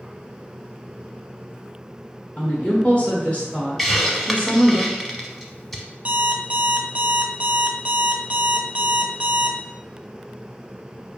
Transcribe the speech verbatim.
On the impulse of this thought, see someone look.